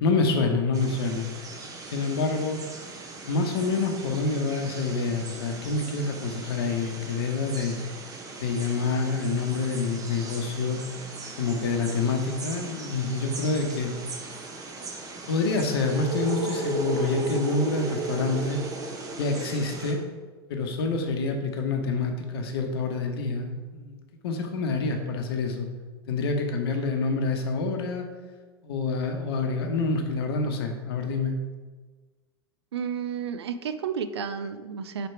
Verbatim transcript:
No me suena, no me suena. Sin embargo, más o menos por dónde va esa idea. O sea, ¿qué me quieres aconsejar ahí? Que debo de, de llamar el nombre de mi negocio como que de la temática. Yo creo de que podría ser, no estoy, no estoy seguro, ya que el nombre del restaurante ya existe, pero solo sería aplicar una temática a cierta hora del día. ¿Qué consejo me darías para hacer eso? ¿Tendría que cambiarle de nombre a esa hora o, a- o agregar? No, no, es que la verdad no sé. A ver, dime. Mm, es que es complicado, o sea,